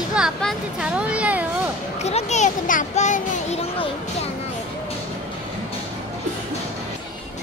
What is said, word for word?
이거 아빠한테 잘 어울려요. 그러게요. 근데 아빠는 이런 거 입지 않아요.